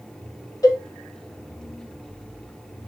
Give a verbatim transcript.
(no speech)